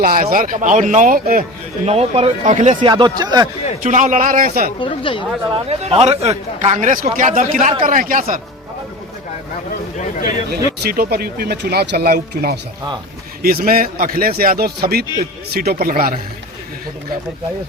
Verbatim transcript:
Sir और नौ नौ पर अखिलेश यादव चुनाव लड़ा रहे हैं सर, और कांग्रेस को क्या दरकिनार कर रहे हैं क्या सर? सीटों पर यूपी में चुनाव चल रहा है, उपचुनाव सर, इसमें अखिलेश यादव सभी सीटों पर लड़ा रहे हैं।